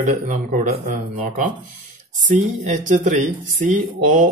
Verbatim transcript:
നമുക്കിവിടെ നോക്കാം. C H three C O